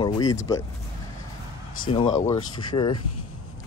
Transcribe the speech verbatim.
more weeds, but I've seen a lot worse for sure.